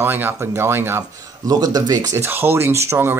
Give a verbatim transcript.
going up and going up. Look at the V I X. It's holding strong around